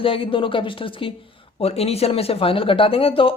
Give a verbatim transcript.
जाएगी दोनों कैपेसिटर्स की और इनिशियल में से फाइनल घटा देंगे तो